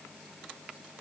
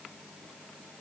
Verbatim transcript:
(no speech)